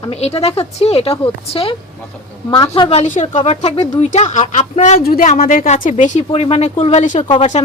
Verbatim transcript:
আমি এটা দেখাচ্ছি, এটা হচ্ছে মাথার বালিশের কভার থাকবে দুইটা। আর আপনারা যদি আমাদের কাছে বেশি পরিমাণে কুল বালিশের কভার চান